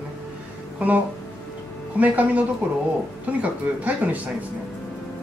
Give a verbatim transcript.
このこめかみのところをとにかくタイトにしたいんですね。